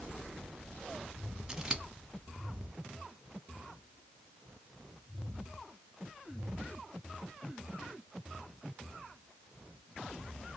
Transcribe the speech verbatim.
(no speech)